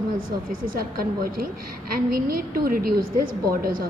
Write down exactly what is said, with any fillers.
So this is our converging, and we need to reduce this borders also.